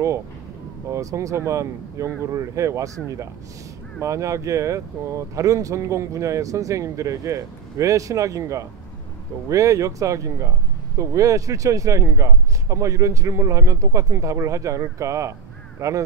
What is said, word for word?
어, 성서만 연구를 해왔습니다. 만약에 어, 다른 전공 분야의 선생님들에게 왜 신학인가, 또 왜 역사학인가, 또 왜 실천신학인가, 아마 이런 질문을 하면 똑같은 답을 하지 않을까 라는